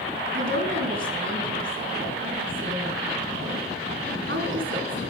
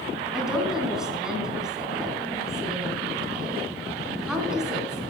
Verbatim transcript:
I don't understand this. Say, how is it